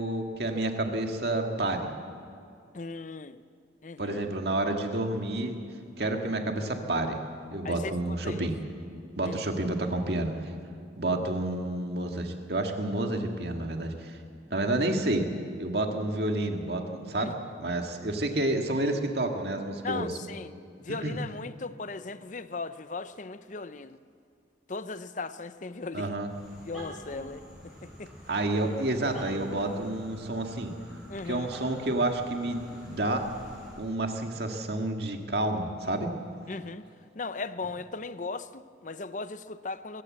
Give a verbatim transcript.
que a minha cabeça pare. Hum, Por uhum. exemplo, na hora de dormir, quero que minha cabeça pare. Eu Aí você boto um escuta isso. Chopin. Boto um Chopin pra tocar um piano. Boto um Mozart. Eu acho que um Mozart é piano, na verdade. Na verdade, nem sei. Eu boto um violino, boto, sabe? Mas eu sei que é- são eles que tocam, né? As músicas que eu Não, ouço. sim. Violino é muito, por exemplo, Vivaldi. Vivaldi tem muito violino. Todas as estações têm violino, Aham. violoncelo, hein? Aí eu, exato, aí eu boto um som assim, porque é um Uhum, som que eu acho que me dá uma sensação de calma, sabe? uhum. Não, é bom. Eu também gosto, mas eu gosto de escutar quando